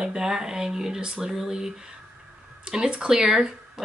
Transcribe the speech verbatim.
like that, and you just literally, and it's clear.